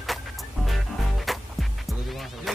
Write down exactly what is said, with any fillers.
(no speech)